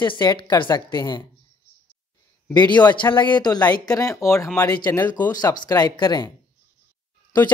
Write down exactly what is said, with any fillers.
से सेट कर सकते हैं। वीडियो अच्छा लगे तो लाइक करें और हमारे चैनल को सब्सक्राइब करें।